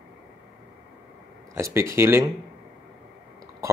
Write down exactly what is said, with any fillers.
I speak healing,